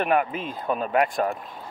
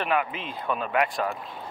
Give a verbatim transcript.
not be on the backside.